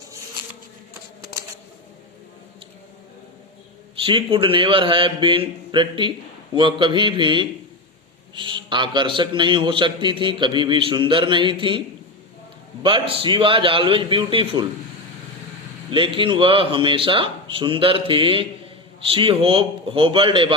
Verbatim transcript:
She could never have been pretty. वह कभी भी आकर्षक नहीं हो सकती थी, कभी भी सुंदर नहीं थी. But she was always beautiful. लेकिन वह हमेशा सुंदर थी. She hovered about